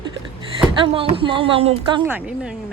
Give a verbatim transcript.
เอามองมองมองมุมกล้องหลังนิดนึง